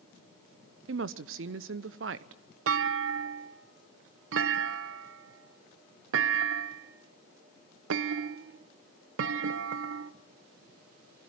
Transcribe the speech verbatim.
He must have seen us in the fight.